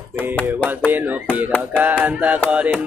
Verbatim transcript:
Vì was been no pita ka anta korin